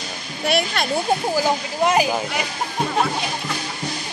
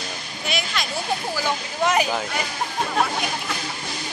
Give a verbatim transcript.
เจ๊ถ่ายรูปพวกครูลงไปด้วยได้ครับ